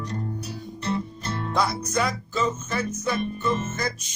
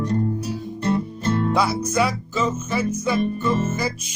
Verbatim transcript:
Tak zakochać, zakochać